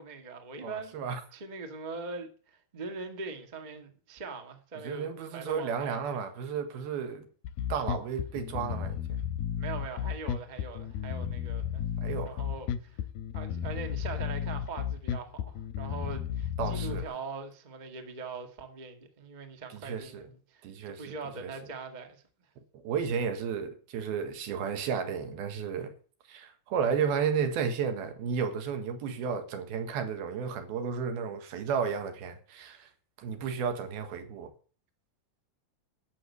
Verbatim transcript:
那个啊，我一哦，是般吗？去那个什么人人电影上面下嘛，上面人人不是说买的网票。凉凉了吗？不是不是，大佬被被抓了吗？已经。没有没有，还有的还有的还有那个，还有然后而而且你下下来看画质比较好，然后进度倒是，条什么的也比较方便一点，因为你想的快进的，确是，的确是，就不需要等它的确是。加载什么我以前也是，就是喜欢下电影，但是后来就发现那在线的，你有的时候你又不需要整天看这种，因为很多都是那种肥皂一样的片，你不需要整天回顾。